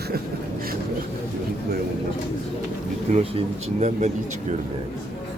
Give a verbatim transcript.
Bitmiyor bunlar. Bittin o şeyin içinden ben iyi çıkıyorum yani.